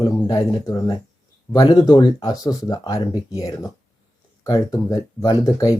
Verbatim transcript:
ഉണ്ടായതിനെ തുടർന്ന് വലതു തോളിൽ അസ്വസ്ഥത ആരംഭിക്കുകയായിരുന്നു. കഴുത്തു മുതൽ വലത് കൈ